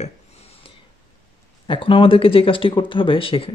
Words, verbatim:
এখন আমাদেরকে যে কাজটি করতে হবে